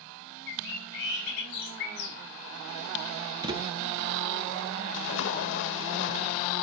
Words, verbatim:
(no speech)